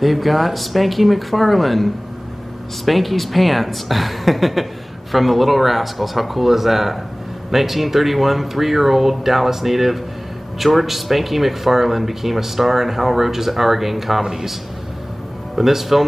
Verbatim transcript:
They've got Spanky McFarlane, Spanky's Pants from the Little Rascals. How cool is that? nineteen thirty-one, three-year-old Dallas native George Spanky McFarlane became a star in Hal Roach's Our Gang comedies. When this film